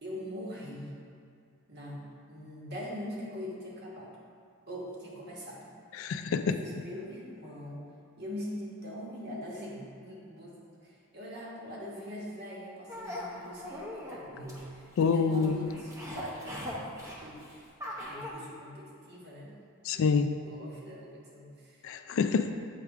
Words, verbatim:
eu morri na em dez minutos que a corrida tinha acabado, ou que tinha começado. Eu fiz o meu irmão e eu me senti tão humilhada assim. Eu olhava pro lado, eu vi as velhinhas passando rápido, sem muita corrida. E eu Oh, morri nesse sabe, porque eu sou competitiva, né? sim. Eu gosto da competição.